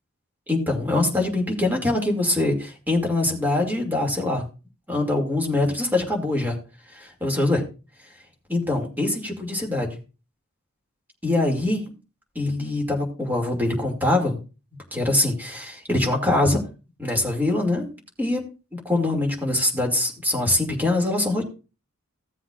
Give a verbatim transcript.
Então, é uma cidade bem pequena, aquela que você entra na cidade, dá, sei lá, anda alguns metros, a cidade acabou já. Aí você, ué. Então, esse tipo de cidade. E aí, ele tava, o avô dele contava que era assim, ele tinha uma casa nessa vila, né? E quando, normalmente quando essas cidades são assim pequenas, elas são